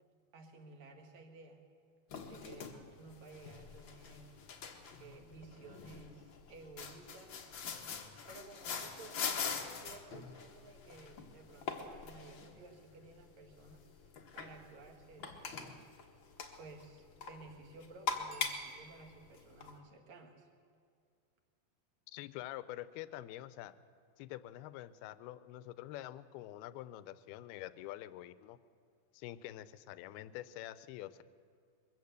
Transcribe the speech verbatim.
asimilar esa idea de que uno puede llegar a tener visiones egoístas, pero como esto de que de pronto la mayor motivación que tienen las personas para actuar es pues beneficio propio y para sus personas más cercanas. Sí, claro, pero es que también, o sea, si te pones a pensarlo, nosotros le damos como una connotación negativa al egoísmo sin que necesariamente sea así, o sea,